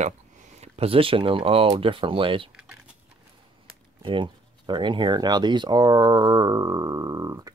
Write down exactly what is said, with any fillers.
know, position them all different ways. And they're in here. Now these are